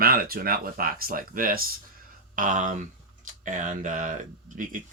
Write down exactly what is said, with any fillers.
mounted to an outlet box like this. Um, and uh,